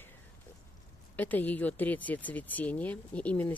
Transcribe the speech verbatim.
Это ее третье цветение. И именно